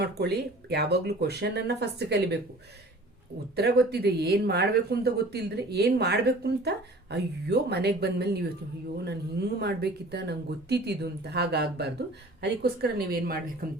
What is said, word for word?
ಮಾಡ್ಕೊಳ್ಳಿ. ಯಾವಾಗಲೂ ಕ್ವಶನನ್ನು ಫಸ್ಟ್ ಕಲಿಬೇಕು. ಉತ್ತರ ಗೊತ್ತಿದೆ, ಏನು ಮಾಡಬೇಕು ಅಂತ ಗೊತ್ತಿಲ್ಲದ್ರೆ ಏನು ಮಾಡಬೇಕು ಅಂತ ಅಯ್ಯೋ ಮನೆಗೆ ಬಂದಮೇಲೆ ನೀವು ಅಯ್ಯೋ ನಾನು ಹಿಂಗೆ ಮಾಡಬೇಕಿತ್ತ, ನಂಗೆ ಗೊತ್ತಿತ್ತಿದ್ದು ಅಂತ ಹಾಗಾಗಬಾರ್ದು. ಅದಕ್ಕೋಸ್ಕರ ನೀವೇನು ಮಾಡಬೇಕಂತ